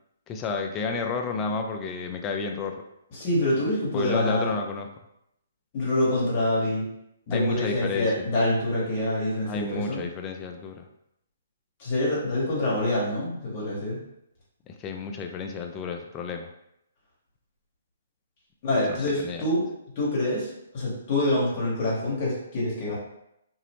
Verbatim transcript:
Que, sabe, que gane Rorro nada más porque me cae bien Rorro. Sí, pero ¿tú crees que Porque puede la, la otra no ganar la conozco. Roro contra Davi? Hay Tampoco la mucha diferencia de, diferencia. de altura que hay, diferencia Hay de mucha peso. diferencia de altura. Sería David contra Goliat, ¿no? Se podría decir. Es que hay mucha diferencia de altura, es el problema. Vale, Yo no sé, entonces tendría. tú, tú crees, o sea, tú digamos con el corazón que quieres que gane.